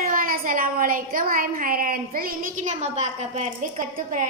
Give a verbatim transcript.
Assalamualaikum. I am Haira Anfil. இன்னைக்கு நம்ம பார்க்க போறது கத்து